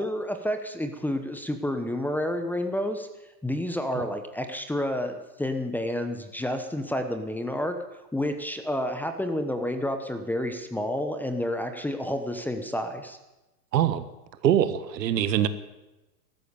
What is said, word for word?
Other effects include supernumerary rainbows. These are like extra thin bands just inside the main arc, which uh, happen when the raindrops are very small and they're actually all the same size. Oh, cool. I didn't even